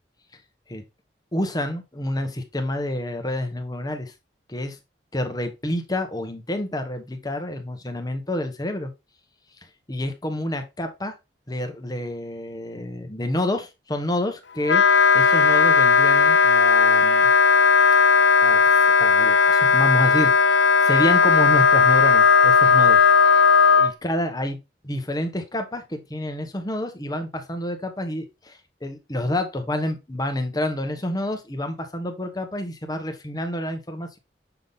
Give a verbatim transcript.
eh, usan un sistema de redes neuronales que es que replica o intenta replicar el funcionamiento del cerebro. Y es como una capa de, de, de nodos, son nodos que esos nodos vendrían a, a, a, vamos a decir, serían como nuestras neuronas, esos nodos. Y cada, hay diferentes capas que tienen esos nodos y van pasando de capas y eh, los datos van, en, van entrando en esos nodos y van pasando por capas y se va refinando la información